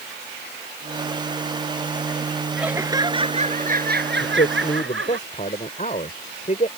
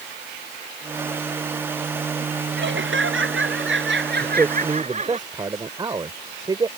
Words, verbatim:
It takes me the best part of an hour to get